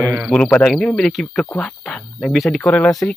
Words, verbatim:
Gunung Padang ini memiliki kekuatan yang bisa dikorelasikan